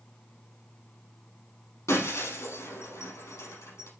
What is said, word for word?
(no speech)